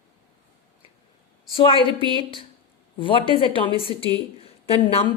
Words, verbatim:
So I repeat, what is atomicity? The number